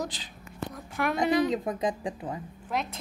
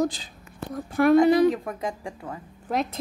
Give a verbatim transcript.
Aluminum. I think you forgot that one. Rectangle.